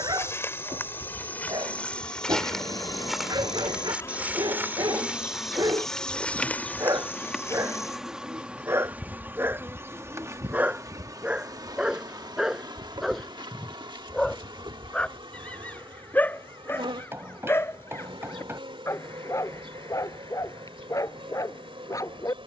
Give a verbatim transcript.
(no speech)